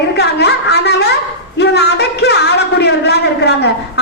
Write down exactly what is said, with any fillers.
இருக்காங்க. அதனால இவங்க அடக்கி ஆளக்கூடியவர்களாக இருக்கிறாங்க.